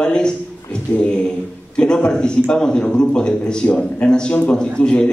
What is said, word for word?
Este, que no participamos de los grupos de presión. La nación constituye